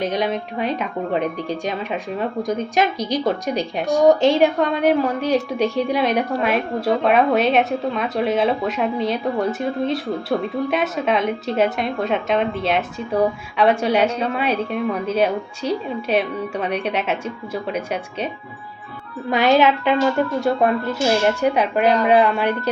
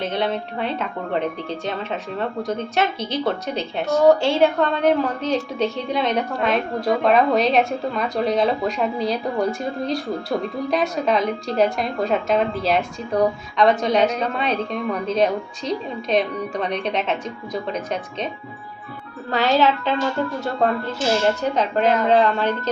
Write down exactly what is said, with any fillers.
গেলাম একটুখানি ঠাকুর ঘরের দিকে, যে আমার শাশুড়ি মা পুজো দিচ্ছে আর কি কি করছে দেখে আসি। তো এই দেখো আমাদের মন্দির একটু দেখিয়ে দিলাম। এই দেখো মায়ের পুজো করা হয়ে গেছে, তো মা চলে গেল প্রসাদ নিয়ে। তো বলছিল তুমি কি ছবি তুলতে আসছো, তাহলে ঠিক আছে আমি প্রসাদটা আবার দিয়ে আসছি। তো আবার চলে আসলো মা। এদিকে আমি মন্দিরে উঠছি, উঠে তোমাদেরকে দেখাচ্ছি পুজো করেছে আজকে। মায়ের আটটার মধ্যে পুজো কমপ্লিট হয়ে গেছে। তারপরে আমরা আমার এদিকে